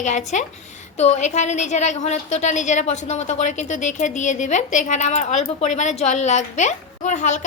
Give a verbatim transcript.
গেছে। তো এখানে নিজেরা ঘনত্বটা নিজেরা পছন্দ মতো করে কিন্তু দেখে দিয়ে দেবেন। তো এখানে আমার অল্প পরিমাণে জল লাগবে। এখন হালকা